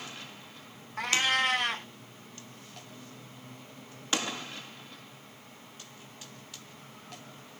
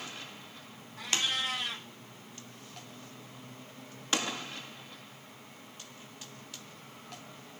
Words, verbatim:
(no speech)